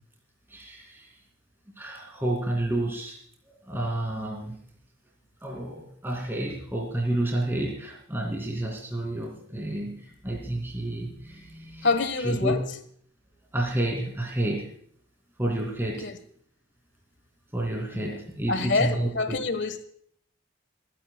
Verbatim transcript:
How can lose um, oh, a hate? How can you lose a hate? And this is a story of uh, I think he How can you he lose what? did a hate a hate for your head Okay. for your head. A It, it's a head? How can Netflix. you lose?